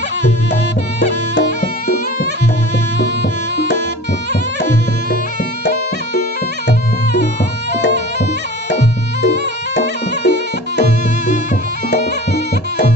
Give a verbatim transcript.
(no speech)